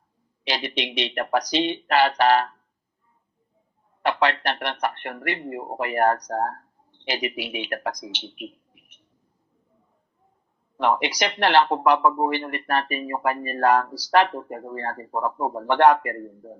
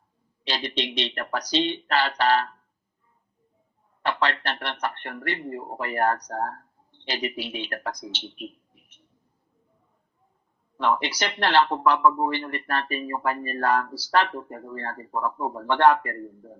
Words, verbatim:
editing data pa si, uh, sa, sa part ng transaction review o kaya sa editing data facility. No, except na lang kung babaguhin ulit natin yung kanilang statute, gagawin natin for approval, mag-a-appear yun doon.